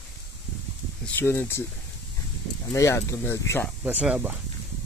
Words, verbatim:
It's running to I may add to the trap, but